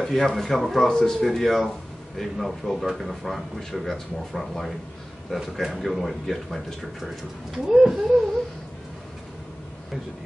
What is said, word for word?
If you happen to come across this video, even though it's real dark in the front, we should have got some more front lighting. That's okay. I'm giving away the gift to my district treasurer. Woohoo!